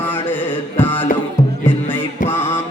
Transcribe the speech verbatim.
பாடு